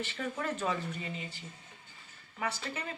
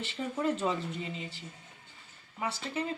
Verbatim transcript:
পরিষ্কার করে জল ঝরিয়ে নিয়েছি। মাছটাকে আমি